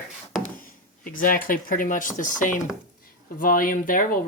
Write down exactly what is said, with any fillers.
exactly pretty much the same volume there. We'll